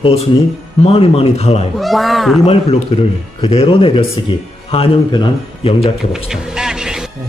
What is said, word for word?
허순이 많이 많이 달라요. 와우. 우리말 블록들을 그대로 내려쓰기 한영 변환 영작해봅시다.